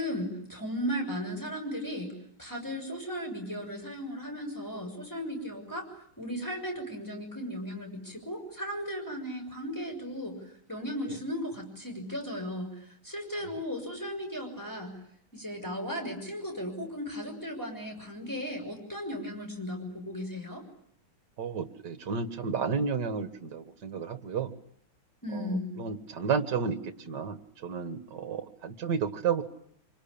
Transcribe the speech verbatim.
지금 정말 많은 사람들이 다들 소셜미디어를 사용을 하면서 소셜미디어가 우리 삶에도 굉장히 큰 영향을 미치고 사람들 간의 관계에도 영향을 주는 것 같이 느껴져요. 실제로 소셜미디어가 이제 나와 내 친구들 혹은 가족들 간의 관계에 어떤 영향을 준다고 보고 계세요? 어 네. 저는 참 많은 영향을 준다고 생각을 하고요. 어 음. 물론 장단점은 있겠지만 저는 어 단점이 더 크다고